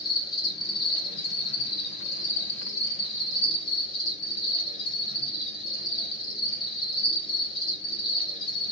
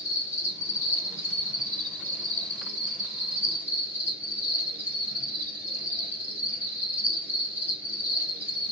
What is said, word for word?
(no speech)